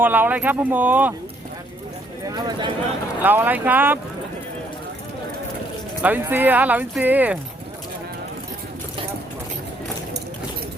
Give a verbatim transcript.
เราอะไรครับพ่อโมเราอะไรครับเราอินทรีย์ฮะเราอินทรีย์